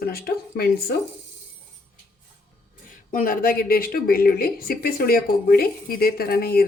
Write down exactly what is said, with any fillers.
ಸ್ಪೂನಷ್ಟು ಮೆಣಸು, ಒಂದು ಅರ್ಧ ಗೆಡ್ಡೆಯಷ್ಟು ಬೆಳ್ಳುಳ್ಳಿ. ಸಿಪ್ಪೆ ಸುಳಿಯೋಕೆ ಹೋಗ್ಬಿಡಿ, ಇದೇ ಥರನೇ ಇರುತ್ತೆ.